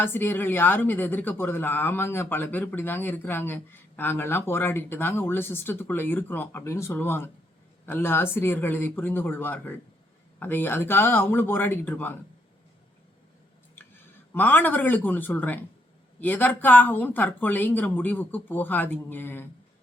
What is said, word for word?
ஆசிரியர்கள் யாரும் இதை எதிர்க்க போறதில்ல. ஆமாங்க, பல பேர் இப்படி தாங்க இருக்கிறாங்க, நாங்கள்லாம் போராடிக்கிட்டு தாங்க உள்ள சிஸ்டத்துக்குள்ள இருக்கிறோம் அப்படின்னு சொல்லுவாங்க. நல்ல ஆசிரியர்கள் இதை புரிந்து கொள்வார்கள். அதை அதுக்காக அவங்களும் போராடிக்கிட்டு இருப்பாங்க. மாணவர்களுக்கு ஒன்று சொல்றேன், எதற்காகவும் தற்கொலைங்கிற முடிவுக்கு போகாதீங்க.